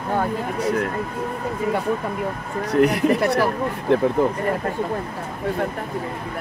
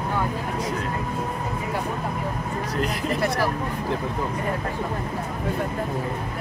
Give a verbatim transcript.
No, aquí, aquí, sí. Ahí, Singapur cambió. Sí. Despertó. Despertó. Despertó. Fue fantástico.